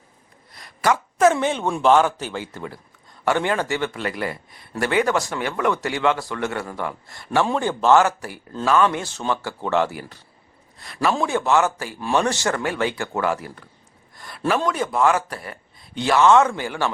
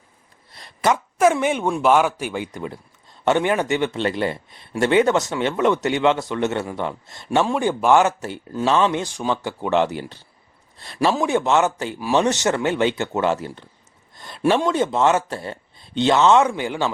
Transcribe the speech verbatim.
கர்த்தர் மேல் உன் பாரத்தை வைத்து விடு. அருமையான தேவ பிள்ளைகளே, இந்த வேத வசனம் எவ்வளவு தெளிவாக சொல்லுகிறது என்றால், நம்முடைய பாரத்தை நாமே சுமக்க கூடாது என்று, நம்முடைய பாரத்தை மனுஷர் மேல் வைக்க கூடாது என்று, நம்முடைய பாரத்தை யார் மேல நாம்